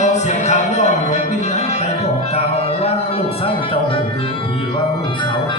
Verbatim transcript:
เสียงคำร้องหลวงพี่นั้นไปบอกกล่าวว่าลูกสาวเจ้าอยู่ที่ว่าลูกเขา